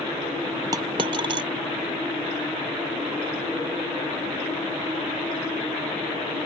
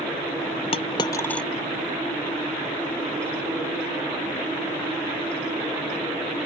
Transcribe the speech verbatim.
(no speech)